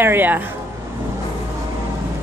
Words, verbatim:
area.